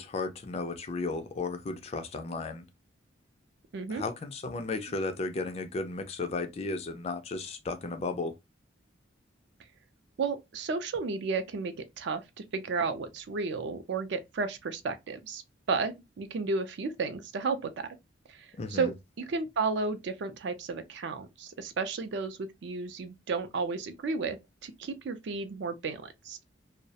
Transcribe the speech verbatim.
hard to know what's real or who to trust online. Mm-hmm. How can someone make sure that they're getting a good mix of ideas and not just stuck in a bubble? Well, social media can make it tough to figure out what's real or get fresh perspectives, but you can do a few things to help with that. Mm-hmm. So you can follow different types of accounts, especially those with views you don't always agree with, to keep your feed more balanced.